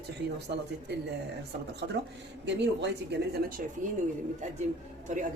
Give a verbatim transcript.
طحينه وسلطه السلطه الخضراء، جميل وبغايه الجمال زي ما انتم شايفين، ومتقدم بطريقه